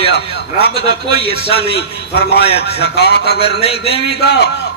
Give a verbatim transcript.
रब का कोई हिस्सा नहीं। फरमाया ज़कात अगर नहीं देवेगा